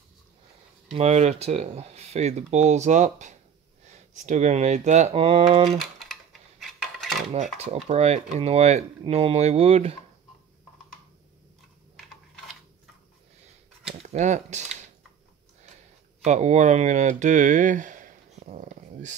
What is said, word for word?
motor to feed the balls up. Still going to need that one. Want that to operate in the way it normally would. Like that. But what I'm going to do, uh, this